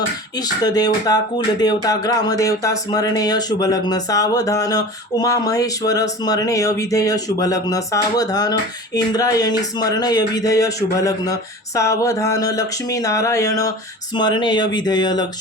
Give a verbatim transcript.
इष्ट देवता, कुल देवता, ग्राम देवता स्मरणेय शुभ लग्न सावधान। उमा महेश्वर स्मरणेय विधेय शुभ लग्न सावधान। इंद्रायणी स्मरणेय विधेय शुभ लग्न सावधान। लक्ष्मी नारायण स्मरणेय विधेय